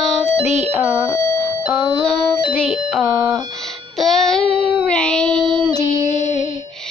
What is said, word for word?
of the uh, all of the uh, the raindeer.